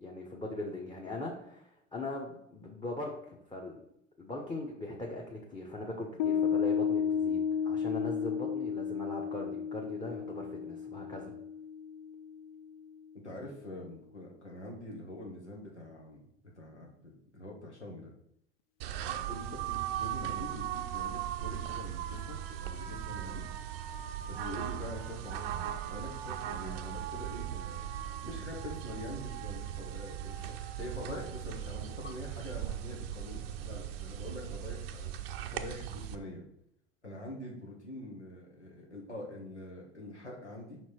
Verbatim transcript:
يعني في البودي بيلدينج. يعني انا انا ببلك، فالبلكينج بيحتاج اكل كتير، فانا باكل كتير فبلاقي بطني بتزيد. عشان انزل بطني لازم العب كارديو، الكارديو ده يعتبر فتنس وهكذا. انت عارف كان عندي اللي هو الميزان بتاع بتاع اللي هو بتاع شاومي ده، مش حاجه تسمع يعني هي فضائح بس مش هنفترض ان هي حاجه محميه في القانون. لا انا بقول لك فضائح فضائح جسمانيه. انا عندي البروتين اه الحرق عندي